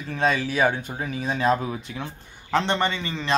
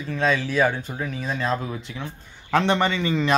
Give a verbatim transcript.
இருக்கீங்களா இல்லையா அப்படின்னு சொல்லிட்டு நீங்கள் தான் ஞாபகம் வச்சுக்கணும். அந்த மாதிரி நீங்கள்